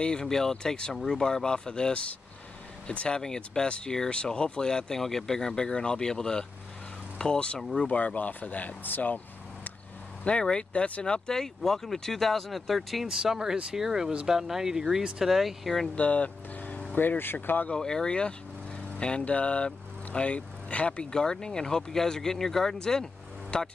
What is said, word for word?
May even be able to take some rhubarb off of this. It's having its best year, so hopefully that thing will get bigger and bigger and I'll be able to pull some rhubarb off of that. So at any rate, that's an update. Welcome to two thousand thirteen. Summer is here. It was about ninety degrees today here in the greater Chicago area. And uh, I happy gardening and hope you guys are getting your gardens in. Talk to you.